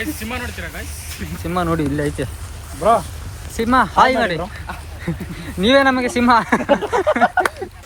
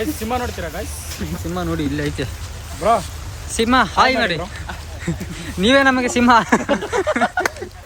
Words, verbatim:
ಸಿಂಹ ನೋಡ್ತೀರಾ ಗಾಯ್ಸ್? ಸಿಂಹ ನೋಡಿ ಇಲ್ಲಿ ಐತೆ ಸಿಂಹ. ಹಾಯ್ ಮಾಡಿ ನೀವೇ ನಮಗೆ ಸಿಂಹ.